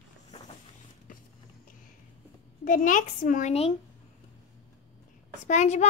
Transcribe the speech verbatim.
The next morning, SpongeBob